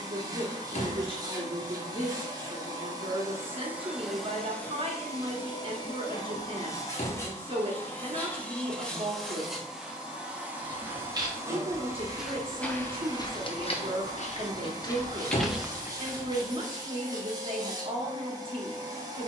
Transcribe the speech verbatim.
Sent to me by the high and mighty Emperor of Japan, and so it cannot be a falsehood. People want to hear it sung too, said the Emperor, and they did it. And were as much pleased as if they had all had tea.